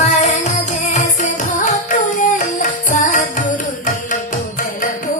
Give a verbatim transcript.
పరమదేశ భక్తులెల్ల Sadhguru